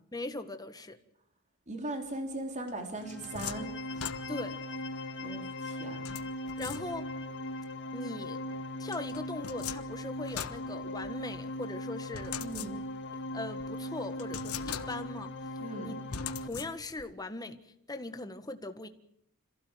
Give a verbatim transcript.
每一首歌都是。一万三千三百三十三。对。我的天。然后你跳一个动作，它不是会有那个完美，或者说是嗯呃不错，或者说是一般吗？嗯。你同样是完美，但你可能会得不